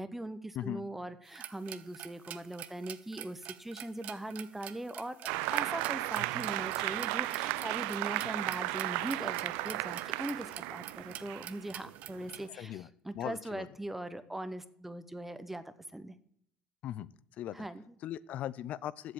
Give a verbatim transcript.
मैं भी उनकी हुँ, सुनूँ हुँ। और हम एक-दूसरे को मतलब होता है ना कि उस सिचुएशन से बाहर निकालें और ऐसा कोई साथी होना चाहिए जो सारी दुनिया से हम बात जो नहीं कर सकते जाके उनके साथ बात करें। तो मुझे हाँ, थोड़े से सही बात। बहुत अच्छी बात है। ट्रस्टवर्थी और ऑनेस्ट दोस्त जो है ज़्यादा पसंद है। हुँ, हुँ। सही बात है। हाँ जी। चलिए हाँ जी, मैं आपसे